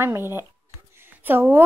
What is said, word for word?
I made it. So